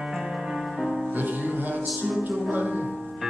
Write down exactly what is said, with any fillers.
that you had slipped away.